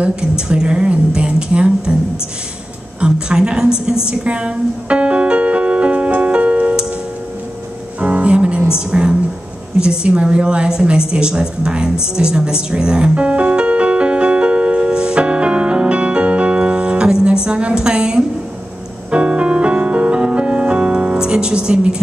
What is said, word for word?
and Twitter and Bandcamp and um, kind of on Instagram. We have an Instagram. You just see my real life and my stage life combined. There's no mystery there. Alright, the next song I'm playing, it's interesting because